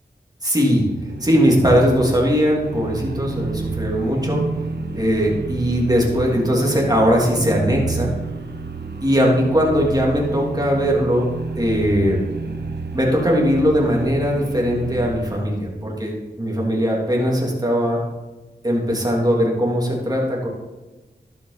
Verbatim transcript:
Sí, sí, mis padres no sabían, pobrecitos, eh, sufrieron mucho, eh, y después, entonces eh, ahora sí se anexa, y a mí cuando ya me toca verlo, eh, me toca vivirlo de manera diferente a mi familia, porque mi familia apenas estaba empezando a ver cómo se trata,